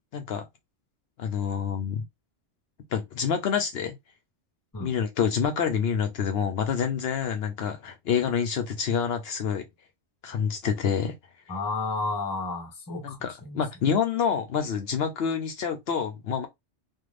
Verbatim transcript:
なんか、あのーやっぱ字幕なしでうん。見るのと字幕ありで見るのってでも、また全然、なんか、映画の印象って違うなってすごい感じてて、ああ、そうかもしなんか、まあ、れませんね。日本の、まず字幕にしちゃうと、まあ、